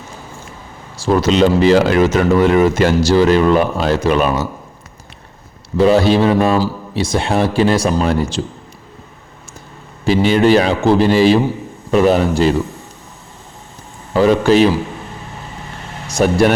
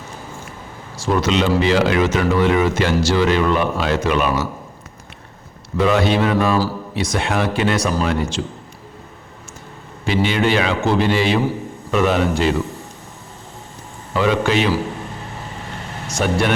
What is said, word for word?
സൂറത്തുൽ അംബിയ എഴുപത്തിരണ്ട് മുതൽ എഴുപത്തി അഞ്ച് വരെയുള്ള ആയത്തുകളാണ്. ഇബ്രാഹീമിന് നാം ഇസ്ഹാക്കിനെ സമ്മാനിച്ചു, പിന്നീട് യാക്കൂബിനെയും പ്രദാനം ചെയ്തു. അവരൊക്കെയും സജ്ജന